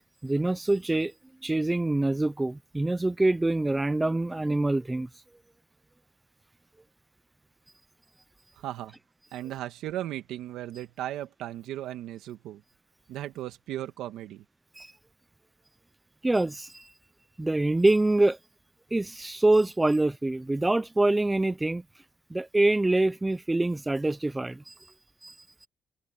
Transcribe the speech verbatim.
Zenitsu ch- chasing Nezuko, Inosuke doing random animal things. Haha. And the Hashira meeting where they tie up Tanjiro and Nezuko. That was pure comedy. Yes, the ending is so spoiler free. Without spoiling anything, the end left me feeling satisfied.